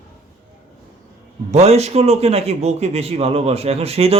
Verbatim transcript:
বয়স্ক লোকে নাকি বউকে বেশি ভালোবাসে। এখন সেই